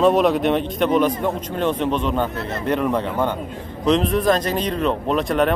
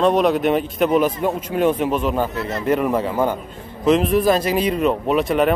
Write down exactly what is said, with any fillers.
Mana bo'laga demak ikkita bolasi bilan uch million so'm bozor narx bergan, berilmagan. Mana qo'yimizni o'zi anchagina yiriroq, bolachalari